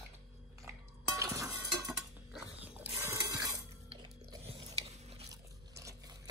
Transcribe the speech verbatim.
(no speech)